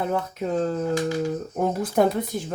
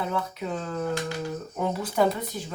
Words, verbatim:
va falloir que on booste un peu si je veux